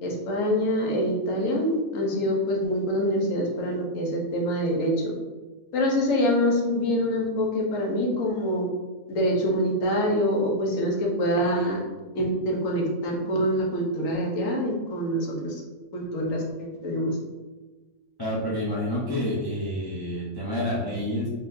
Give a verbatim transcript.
España e Italia han sido pues muy buenas universidades para lo que es el tema de derecho, pero ese sería más bien un enfoque para mí como derecho humanitario o cuestiones que pueda interconectar con la cultura de allá y con las otras culturas que aquí tenemos. Claro, pero imagino que eh, el tema de las leyes